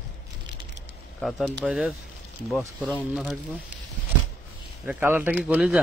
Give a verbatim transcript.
কাতান পায়রার বক্স করা অন্য থাকবে। এটা কালারটা কি কলিজা?